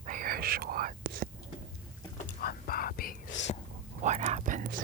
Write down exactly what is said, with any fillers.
Leah Schwartz on Barbies. What happens